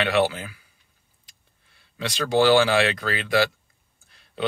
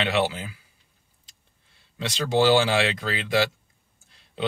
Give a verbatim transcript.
to help me. Mister Boyle and I agreed that